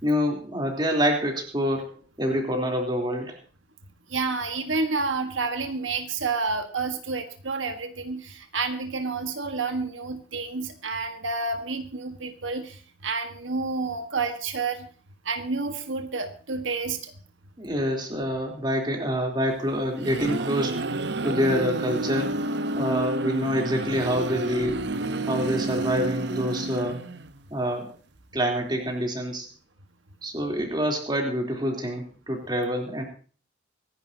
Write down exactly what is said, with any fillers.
You know, uh, they like to explore every corner of the world. Yeah, even uh, traveling makes uh, us to explore everything, and we can also learn new things and uh, meet new people and new culture and new food to taste. Yes, uh, by ge- uh, by clo- uh, getting close to their uh, culture, uh, we know exactly how they live, how they survive in those uh, uh, climatic conditions. So it was quite beautiful thing to travel and